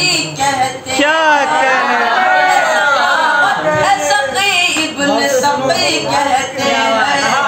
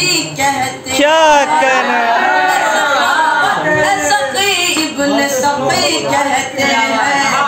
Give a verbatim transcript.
कहते क्या कहते सक़ी इब्न सक़ी कहते हैं।